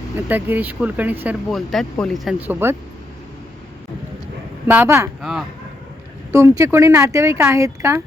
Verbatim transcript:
आता गिरीश कुलकर्णी सर बोलतात पोलिसांसोबत. बाबा, तुमचे कोणी नातेवाईक आहेत का?